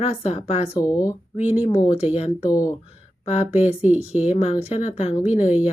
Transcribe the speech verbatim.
รัสสะปาโสวินิโมจยันโตปาเปสิเขมังชนะตังวิเนย